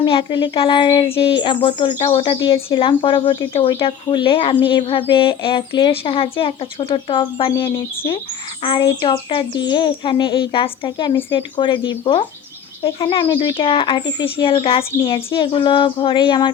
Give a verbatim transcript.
আমি অ্যাক্রিলিক কালারের যে বোতলটা ওটা দিয়েছিলাম, পরবর্তীতে ওইটা খুলে আমি এভাবে ক্লের সাহায্যে একটা ছোট টব বানিয়ে নিচ্ছি। আর এই টবটা দিয়ে এখানে এই গাছটাকে আমি সেট করে দিব। এখানে আমি দুইটা আর্টিফিশিয়াল গাছ নিয়েছি, এগুলো ঘরেই আমার